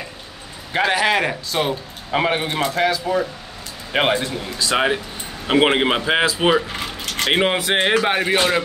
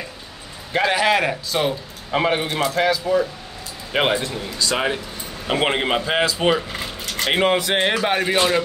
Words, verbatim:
Gotta have that. So I'm about to go get my passport. They're like, this nigga excited. I'm going to get my passport. And you know what I'm saying? Everybody be on there